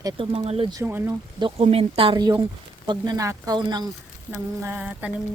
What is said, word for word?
Ito mga lods yung ano, dokumentaryong pagnanakaw ng ng uh, tanim